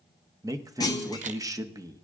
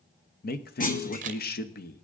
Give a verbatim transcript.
Make things what they should be.